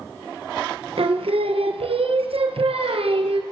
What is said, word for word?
I'm gonna be so bright.